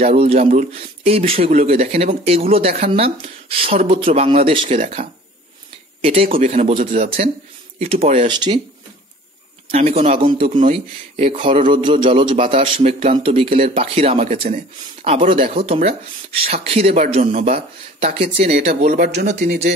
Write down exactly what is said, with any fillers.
জারুল জামরুল, এই বিষয়গুলোকে দেখেন এবং এগুলো দেখার নাম সর্বত্র বাংলাদেশকে দেখা। এটাই কবি এখানে বোঝাতে যাচ্ছেন। একটু পরে আসছি। আমি কোনো আগন্তুক নই, এ খররৌদ্র জলজ বাতাস মেঘক্লান্ত বিকেলের পাখিরা আমাকে চেনে। আবারও দেখো তোমরা, সাক্ষী দেবার জন্য বা তাকে চেনে এটা বলবার জন্য তিনি যে